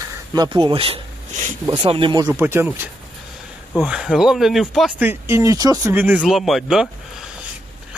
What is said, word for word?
на помощь, бо сам не можу потягнути. О, головне не впасти і нічого собі не зламати, да?